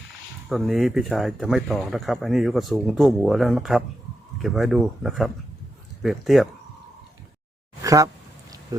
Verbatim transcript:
ต้นนี้พี่ชายจะไม่ต่อนะครับอันนี้ก็สูงทั่วหัวแล้วนะครับเก็บไว้ดูนะครับเปรียบเทียบครับ